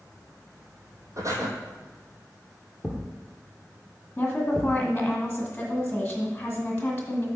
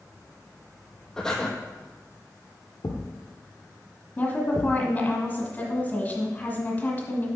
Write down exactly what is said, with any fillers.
Never before in the annals of civilization has an attempt in